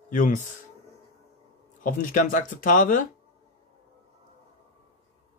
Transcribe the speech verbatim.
Jungs. Hoffentlich ganz akzeptabel.